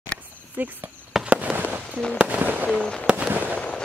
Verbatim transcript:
six two two